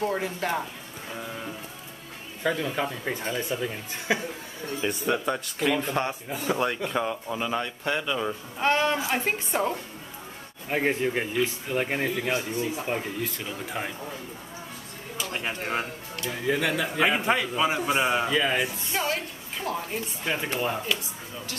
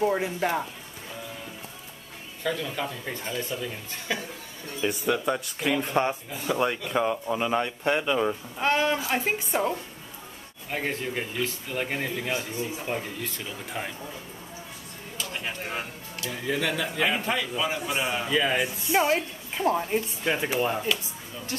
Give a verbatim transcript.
forward and back. Uh, try doing copy and paste, highlight something and... Is the touch screen fast like uh, on an iPad or? Um, I think so. I guess you'll get used to, like anything else, you will probably get used to it over time. I can't do it. Yeah, yeah, no, no, yeah, I can type on it, but uh... Yeah, it's... No, it, come on, it's... It's gonna take a while. It's just